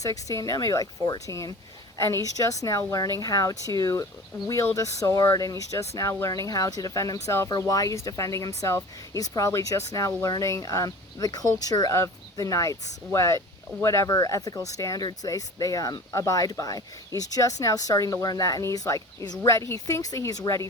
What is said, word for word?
sixteen, now maybe like fourteen, and he's just now learning how to wield a sword, and he's just now learning how to defend himself, or why he's defending himself. He's probably just now learning um, the culture of the knights, what whatever ethical standards they they um abide by. He's just now starting to learn that, and he's like he's ready. He thinks that he's ready